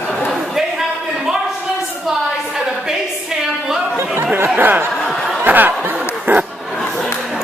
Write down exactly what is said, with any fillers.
They have been marshaling supplies at a base camp located.